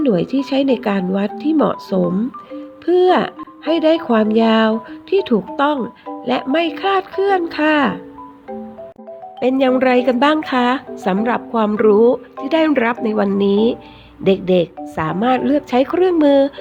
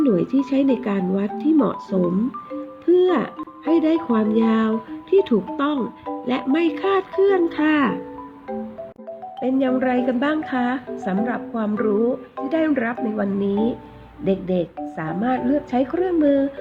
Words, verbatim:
หน่วยที่ใช้ในการวัดที่เหมาะสมเพื่อให้ได้ความยาวที่ถูกต้องและไม่คลาดเคลื่อนค่ะเป็นอย่างไรกันบ้างคะสำหรับความรู้ที่ได้รับในวันนี้เด็กๆสามารถเลือกใช้เครื่องมือ